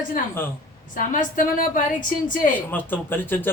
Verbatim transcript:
సమస్తమును పరీక్షించి సమస్తము పరీక్షించి